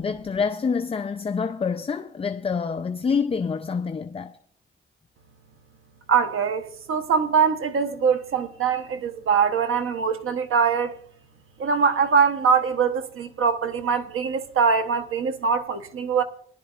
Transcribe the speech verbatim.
with rest in the sense, and not person, with uh, with sleeping or something like that. Okay, so sometimes it is good, sometimes it is bad. When I'm emotionally tired, you know, my, if I'm not able to sleep properly, my brain is tired, my brain is not functioning well.